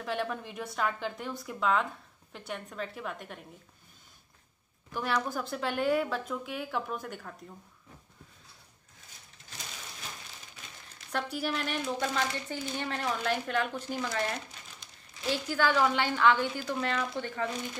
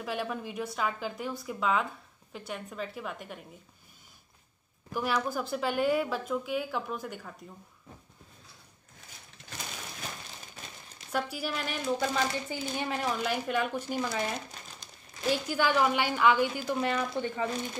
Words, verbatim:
पहले अपन video start करते हैं, उसके बाद फिर चैन से बैठ के बातें करेंगे। तो मैं आपको सबसे पहले बच्चों के कपड़ों से दिखाती हूँ। सब चीज़ें मैंने लोकल मार्केट से ही ली हैं, मैंने ऑनलाइन फ़िलहाल कुछ नहीं मंगाया है। एक चीज़ आज ऑनलाइन आ गई थी तो मैं आपको दिखा दूँगी कि